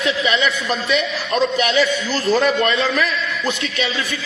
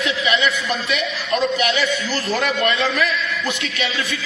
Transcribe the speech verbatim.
pallets बनते और pallets use हो रहे बॉयलर में, उसकी कैलोरीफिक